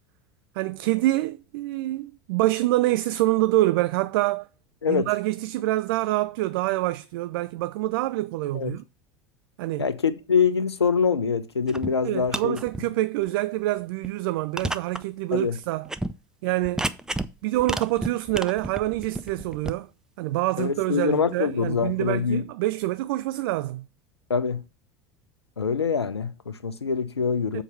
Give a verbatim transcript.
Hani kedi e, başında neyse sonunda da öyle. Belki hatta yıllar Evet. geçtikçe biraz daha rahatlıyor, daha yavaşlıyor. Belki bakımı daha bile kolay oluyor. Evet. Hani Yani kediyle ilgili sorun olmuyor. Evet, kedinin biraz evet daha ama şey. mesela köpek özellikle biraz büyüdüğü zaman biraz da hareketli bir Tabii. ırksa yani bir de onu kapatıyorsun eve. Hayvan iyice stres oluyor. Hani bazı Evet, ırklar özellikle sığdırmak da zor yani günde zaten o belki büyük. beş kilometre koşması lazım. Tabii. Öyle yani. Koşması gerekiyor,